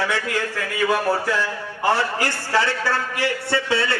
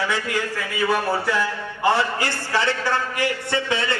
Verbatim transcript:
अमेठी सैनी युवा मोर्चा है और इस कार्यक्रम के से पहले